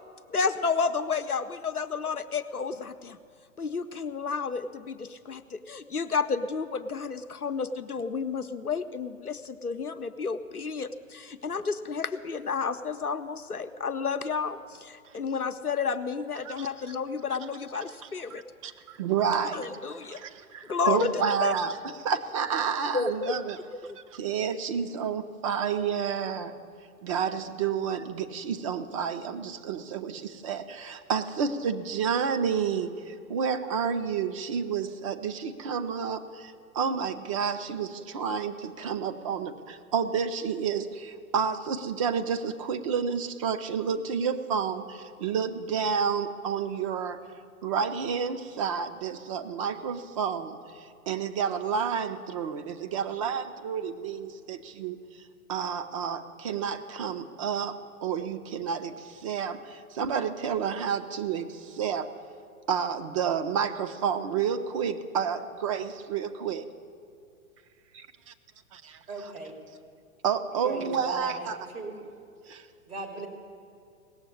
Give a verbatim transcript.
There's no other way, y'all. We know there's a lot of echoes out there. But you can't allow it to be distracted. You got to do what God is calling us to do. We must wait and listen to him and be obedient. And I'm just glad to be in the house. That's all I'm going to say. I love y'all. And when I said it, I mean that. I don't have to know you, but I know you by the Spirit. Right. Hallelujah. Glory oh, to wow. God. I love it. Yeah, she's on fire. God is doing, she's on fire. I'm just going to say what she said. Uh, Sister Johnny, where are you? She was, uh, did she come up? Oh my God, she was trying to come up on the, oh, there she is. Uh, Sister Johnny, just a quick little instruction. Look to your phone. Look down on your right-hand side. There's a microphone, and it's got a line through it. If it got a line through it, it means that you Uh, uh, cannot come up or you cannot accept. Somebody tell her how to accept uh, the microphone real quick. Uh, Grace, real quick. Okay. Oh, oh wow. God bless.